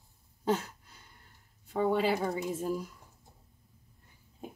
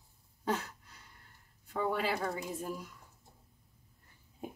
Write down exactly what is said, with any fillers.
for whatever reason.